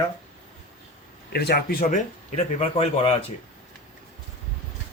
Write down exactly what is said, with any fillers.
এটা চার পিস হবে, এটা পেপার কয়েল করা আছে।